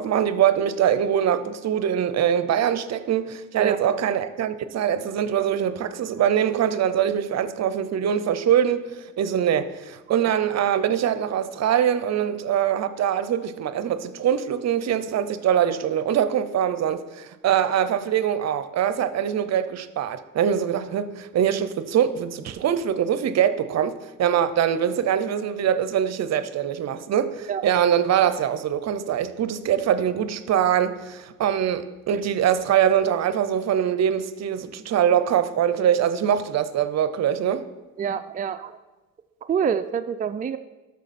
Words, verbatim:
machen. Die wollten mich da irgendwo nach Buxtehude in, äh, in Bayern stecken. Ich hatte jetzt auch keine Eltern, die Zahnärzte sind oder so, wo ich eine Praxis übernehmen konnte. Dann soll ich mich für eins Komma fünf Millionen verschulden. Ich so, nee. Und dann äh, bin ich halt nach Australien und äh, habe da alles möglich gemacht. Erstmal Zitronen pflücken, vierundzwanzig Dollar die Stunde. Unterkunft war umsonst. Äh, Verpflegung auch. Das hat eigentlich nur Geld gespart. Da habe ich mir so gedacht, wenn ihr schon für, für Zitronenpflücken so viel Geld bekommst, ja mal, dann willst du gar nicht wissen, wie das ist, wenn du dich hier selbstständig machst. Ne? Ja. ja, und dann war das ja auch so. Du konntest da echt gutes Geld verdienen, gut sparen. Um, die Australier sind auch einfach so von dem Lebensstil so total locker, freundlich. Also ich mochte das da wirklich. Ne? Ja, ja. Cool, das hört sich doch mega